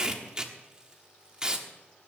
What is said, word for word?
(no speech)